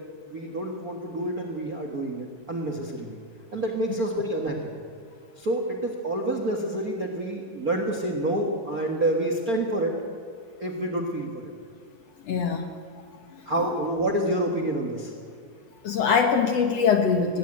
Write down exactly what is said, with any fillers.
we don't want to do it and we are doing it unnecessarily, and that makes us very unhappy. So it is always necessary that we learn to say no, and uh, we stand for it if we don't feel for it. Yeah. How? What is your opinion on this? So I completely agree with you.